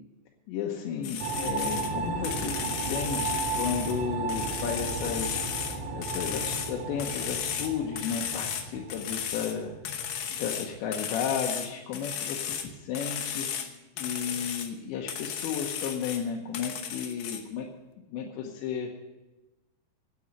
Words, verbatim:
E assim, eh, como você se sente quando faz essas essas ati tem essas atitudes, né, participa dessa dessas caridades, como é que você se sente? E e as pessoas também, né, como é que como é como é que você